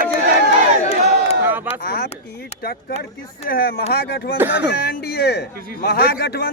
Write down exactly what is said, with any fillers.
आपकी टक्कर किससे है? महागठबंधन या एनडीए? महागठबंधन